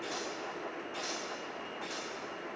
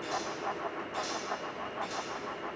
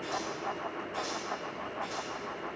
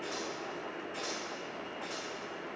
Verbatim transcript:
(no speech)